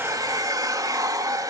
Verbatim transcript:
(no speech)